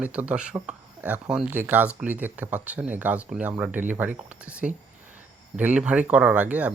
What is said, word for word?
সম্মানিত দর্শক, এখন যে গাছগুলি দেখতে পাচ্ছেন এই গাছগুলি আমরা ডেলিভারি করতেছি। ডেলিভারি করার আগে